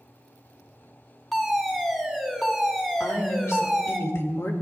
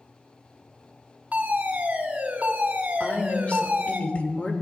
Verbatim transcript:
I never saw anything more